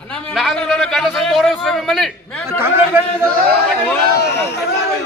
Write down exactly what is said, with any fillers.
నాలుగు గంటల సమయం మళ్ళీ